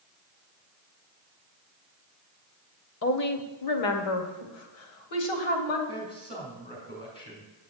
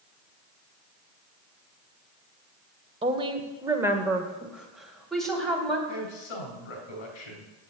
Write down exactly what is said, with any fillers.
Only remember, we shall have mon- I have some recollection.